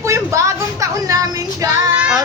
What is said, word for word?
po yung bagong taon namin, guys.